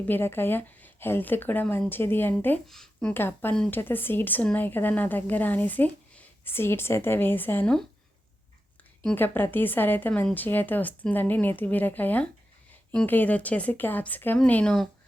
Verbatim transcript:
బీరకాయ హెల్త్ కూడా మంచిది అంటే ఇంకా అప్పటి నుంచి అయితే సీడ్స్ ఉన్నాయి కదా నా దగ్గర అనేసి సీడ్స్ అయితే వేసాను. ఇంకా ప్రతిసారి అయితే మంచిగా అయితే వస్తుందండి నేతి బీరకాయ. ఇంకా ఇది వచ్చేసి క్యాప్సికమ్. నేను